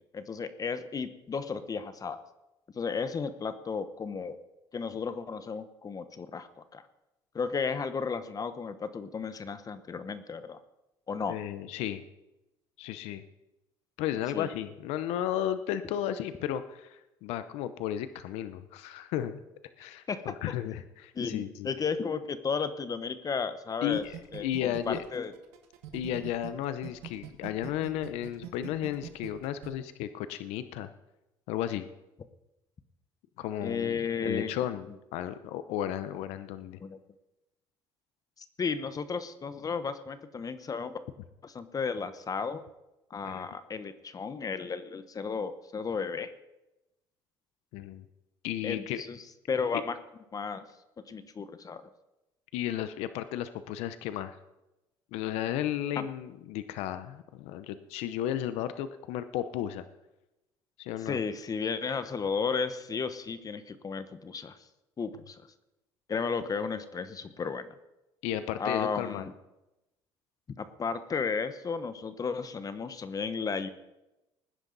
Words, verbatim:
Entonces es, y dos tortillas asadas. Entonces ese es el plato como que nosotros conocemos como churrasco acá. Creo que es algo relacionado con el plato que tú mencionaste anteriormente, ¿verdad? ¿O no? Eh, sí, sí, sí. Pues algo Sí. así. No, no del todo así, pero va como por ese camino. Sí, Sí, es sí. que es como que toda Latinoamérica, Y, ¿sabes? Eh, y allá, comparte de... y allá no hacen, es que, allá no en, en su país no hacían, es que unas cosas, es que cochinita, algo así, como el Eh, lechón, al- o, o eran, o eran donde. sí, nosotros, nosotros básicamente también sabemos bastante del asado, ah, el lechón, el, el- el cerdo, cerdo bebé. Mm. Y que, Entonces, pero va más, y, más con chimichurri, ¿sabes? y, de las, y aparte de las pupusas, ¿qué más? Pues, o sea, es la Ah, indicada. O sea, yo, si yo voy a El Salvador, tengo que comer popusa, ¿sí o no? sí, si vienes a El Salvador, es sí o sí tienes que comer pupusas. Pupusas. Créeme lo que es una experiencia súper buena. Y aparte de eso, ¿cuál más? Am, aparte de eso, nosotros tenemos también la yuca.